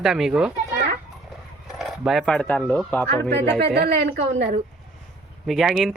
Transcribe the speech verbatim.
మీకు భయపడతాను పాప మీరు ఉన్నారు మీ గ్యాంగ్